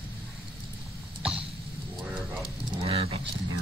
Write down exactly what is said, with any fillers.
Where about? Where about?